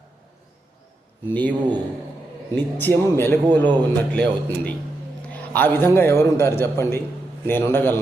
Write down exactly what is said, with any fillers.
నీవు నిత్యం మెలకువలో ఉన్నట్లే అవుతుంది. ఆ విధంగా ఎవరుంటారు చెప్పండి? నేను ఉండగలను.